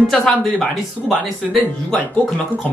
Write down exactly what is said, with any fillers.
진짜 사람들이 많이 쓰고 많이 쓰는 데는 이유가 있고 그만큼 검